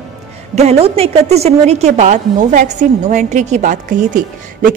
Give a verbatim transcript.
गहलोत ने इकतीस जनवरी के बाद नो वैक्सीन नो एंट्री की बात कही थी, लेकिन